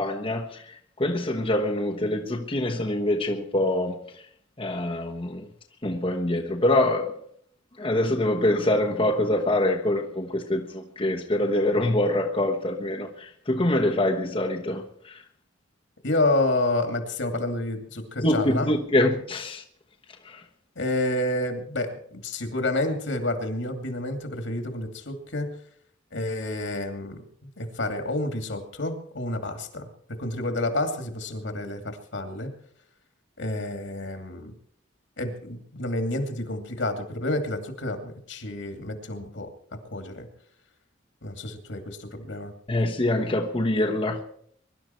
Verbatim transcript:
Spagna, quelle son già venute, le zucchine sono invece un po', ehm, un po' indietro, però adesso devo pensare un po' a cosa fare con, con queste zucche, spero di avere un buon raccolto almeno. Tu come le fai di solito? Io, ma stiamo parlando di zucca Zucche, gialla. zucche. E, beh, sicuramente, guarda, il mio abbinamento preferito con le zucche è, è fare o un risotto o una pasta. Per quanto riguarda la pasta, si possono fare le farfalle. ehm, e non è niente di complicato. Il problema è che la zucca ci mette un po' a cuocere. Non so se tu hai questo problema. Eh sì, anche a pulirla.